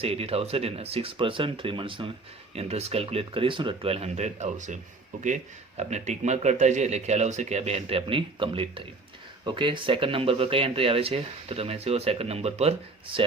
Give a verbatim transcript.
At thousand એને six percent three મંથ્સનું interest calculate કરીશું તો ટ્વેલ્વ હંડ્રેડ આવશે. ઓકે, આપણે ટીક માર્ક કરતા જઈએ એટલે ખ્યાલ આવશે કે આ બે એન્ટ્રી આપણી કમ્પ્લીટ થઈ. ઓકે, સેકન્ડ નંબર પર કઈ એન્ટ્રી આવે છે તો તમે જુઓ સેકન્ડ નંબર પર